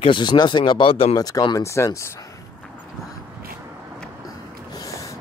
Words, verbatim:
Because there's nothing about them that's common sense.